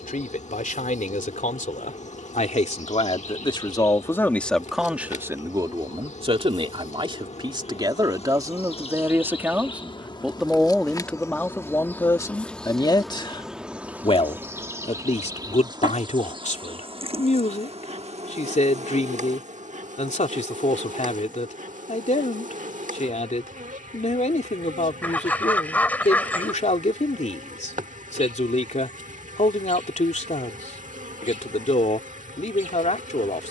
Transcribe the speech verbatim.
retrieve it by shining as a consoler. I hasten to add that this resolve was only subconscious in the good woman. Certainly I might have pieced together a dozen of the various accounts and put them all into the mouth of one person, and yet, well, at least goodbye to Oxford. Music, she said dreamily, and such is the force of habit that I don't, she added, know anything about music really. Then you shall give him these, said Zuleika, holding out the two studs. Get to the door, leaving her actual offspring